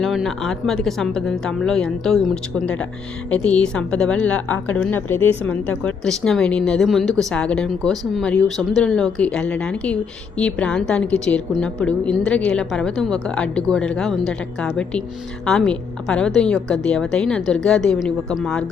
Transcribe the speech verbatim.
ఉన్న ఆత్మాధిక సంపదను తమలో ఎంతో ఇముడ్చుకుందట. అయితే ఈ సంపద వల్ల అక్కడ ఉన్న ప్రదేశం అంతా కూడా కృష్ణవేణి నది ముందుకు సాగడం కోసం మరియు సముద్రంలోకి వెళ్ళడానికి ఈ ప్రాంతానికి చేరుకున్నప్పుడు ఇంద్రకీల పర్వతం ఒక అడ్డుగోడలుగా ఉందట. కాబట్టి ఆమె పర్వతం యొక్క దేవతైన దుర్గాదేవిని ఒక మార్గం